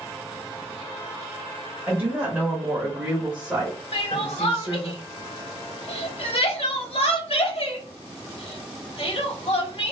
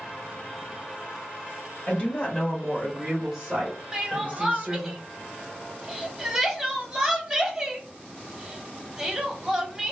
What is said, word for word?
I do not know a more agreeable sight than to see servants. They don't love me. They don't love me.